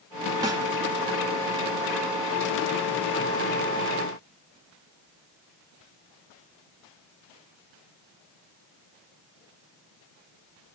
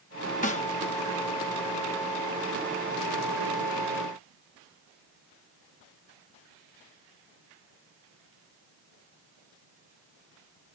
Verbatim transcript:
(no speech)